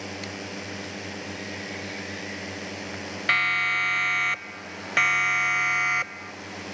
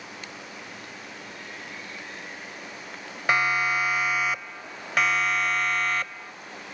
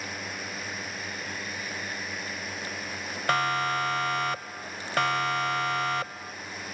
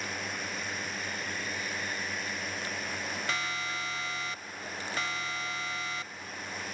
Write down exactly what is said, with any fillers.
(no speech)